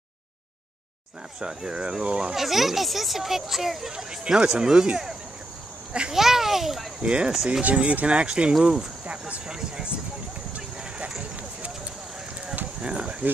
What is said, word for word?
Snapshot here. A little. Uh, is it? Is this a picture? No, it's a movie. Yay! Yeah, so you can you can actually move. That was very nice of you to do that. That made me feel good. Yeah.